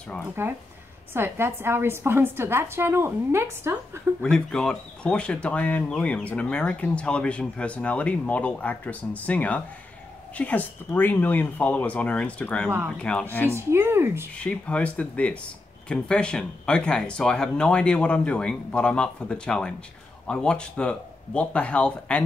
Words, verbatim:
That's right. Okay. So that's our response to that channel. Next up, we've got Portia Diane Williams, an American television personality, model, actress, and singer. She has three million followers on her Instagram wow. account. And she's huge. She posted this. Confession. Okay, so I have no idea what I'm doing, but I'm up for the challenge. I watched the What the Health and